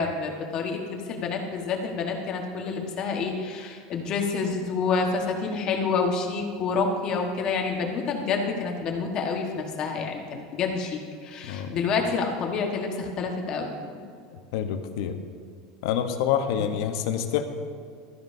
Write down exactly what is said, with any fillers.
ب بطريقة لبس البنات بالذات، البنات كانت كل لبسها إيه dresses وفساتين حلوة وشيك وراقية وكده، يعني البنوتة بجد كانت بنوتة أوي في نفسها يعني، كانت بجد شيك. آه. دلوقتي لأ، طبيعة اللبس اختلفت أوي. حلو كثير. أنا بصراحة يعني هسه نستح